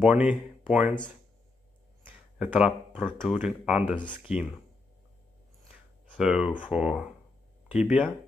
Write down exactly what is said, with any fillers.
bony points that are protruding under the skin. So for tibia,